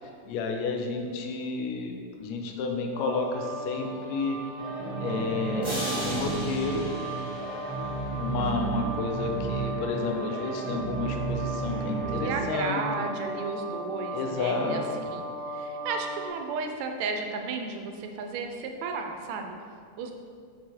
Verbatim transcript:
E aí a gente a gente também coloca sempre, eh, no roteiro uma uma coisa que, por exemplo, às vezes tem alguma exposição que é Que interessante. agrade ali os dois, né, e Exato. assim, eu acho que uma boa estratégia também de você fazer é separar, sabe, os